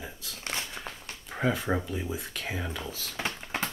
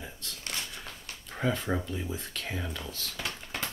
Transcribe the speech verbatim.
preferably with candles.